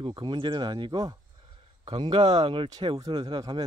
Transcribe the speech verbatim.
그 문제는 아니고 건강을 최우선으로 생각하면